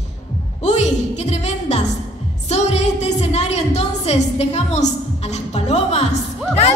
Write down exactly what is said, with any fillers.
Uy, qué tremendas. Sobre este escenario entonces dejamos a las palomas.